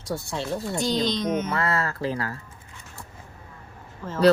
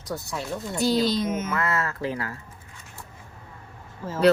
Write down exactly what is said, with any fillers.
สดใสโลกสดใสสีชมพูมากเลยนะ